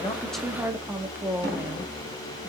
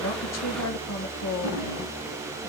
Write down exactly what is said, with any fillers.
Don't be too hard upon the poor man.